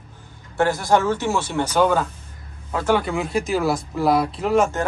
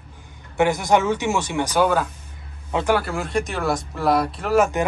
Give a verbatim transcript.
Pero eso es al último si me sobra. Ahorita lo que me urge, tío, las, la, aquí los laterales.